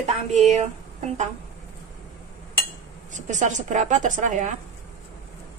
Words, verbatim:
Kita ambil kentang sebesar seberapa terserah ya.